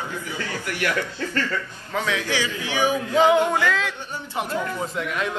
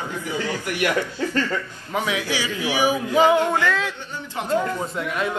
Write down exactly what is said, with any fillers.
He said, yeah. My man, if you want it. Let me talk to him for a second.